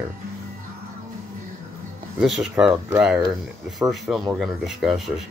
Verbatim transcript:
This is Carl Dreyer, and the first film we're going to discuss is